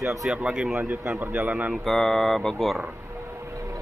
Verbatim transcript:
Siap-siap lagi melanjutkan perjalanan ke Bogor.